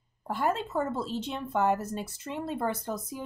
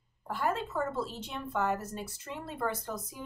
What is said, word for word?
The highly portable E G M five is an extremely versatile C O